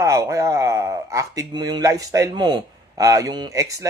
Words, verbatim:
Kaya active mo yung lifestyle mo, uh, yung ex